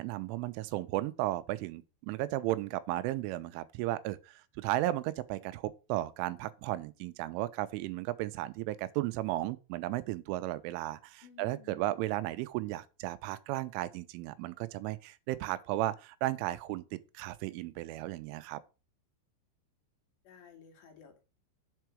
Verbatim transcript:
แนะนำเพราะมันจะส่งผลต่อไปถึงมันก็จะวนกลับมาเรื่องเดิมอะครับที่ว่าเออสุดท้ายแล้วมันก็จะไปกระทบต่อการพักผ่อนอย่างจริงจังเพราะว่ากาเฟอีนมันก็เป็นสารที่ไปกระตุ้นสมองเหมือนทำให้ตื่นตัวตลอดเวลาแล้วถ้าเกิดว่าเวลาไหนที่คุณอยากจะพักร่างกายจริงๆอะมันก็จะไม่ได้พักเพราะว่าร่างกายคุณติดกาเฟอีนไปแล้วอย่างเงี้ยครับได้เลยค่ะเดี๋ยว